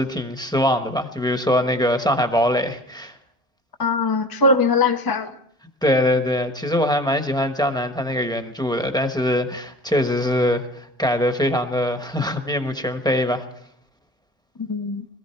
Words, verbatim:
挺失望的吧，就比如说那个上海堡垒。啊，出了名的烂片了。对对对，其实我还蛮喜欢江南他那个原著的，但是确实是改的非常的面目全非吧。嗯。